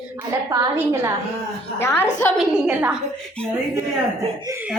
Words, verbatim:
அட பாவீங்களா, யாரு சாமி நீங்களா?